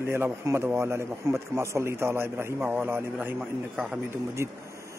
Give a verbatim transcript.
मोहम्मद व अला आलि मोहम्मद कमा सल्लैता अला इब्राहीम व अला आलि इब्राहीम इन्नका हमीदुम मजीद।